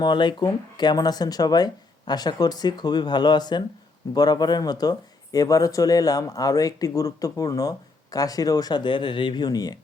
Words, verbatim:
আসসালামু আলাইকুম, কেমন আছেন সবাই? আশা করছি খুবই ভালো আছেন। বরাবরের মতো এবারও চলে এলাম আরও একটি গুরুত্বপূর্ণ কাশির ঔষধের রিভিউ নিয়ে।